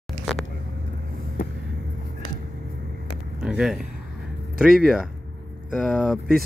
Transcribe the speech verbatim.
Okay, trivia. Uh, piece